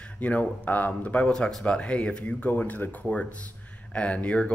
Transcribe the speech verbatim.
You know, um, the Bible talks about, hey, if you go into the courts and you're